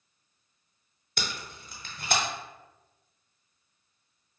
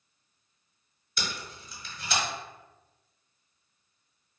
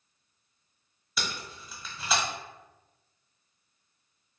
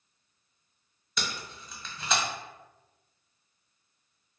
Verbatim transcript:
(no speech)